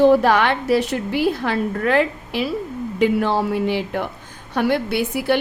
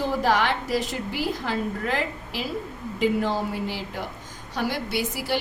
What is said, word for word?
so that there should be one hundred in denominator. हमें basically